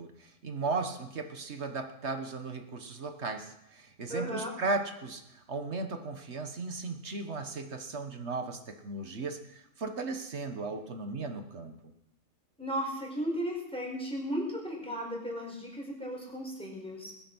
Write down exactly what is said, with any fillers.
e mostram que é possível adaptar usando recursos locais. Exemplos uhum. práticos aumentam a confiança e incentivam a aceitação de novas tecnologias, fortalecendo a autonomia no campo. Nossa, que interessante! Muito obrigada pelas dicas e pelos conselhos.